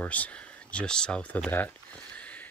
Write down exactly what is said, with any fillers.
just south of that